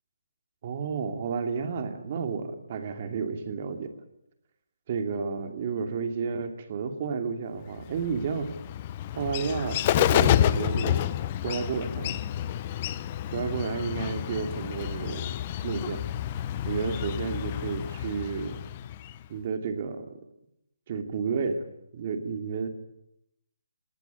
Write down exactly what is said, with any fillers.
哦，澳大利亚呀，那我大概还是有一些了解的。这个如果说一些纯户外路线的话，哎，你像澳大利亚，它有很多这种国家公园儿国家公园应该是有很多这种路线。我觉得首先你就可以去你的这个就是谷歌一下，就你们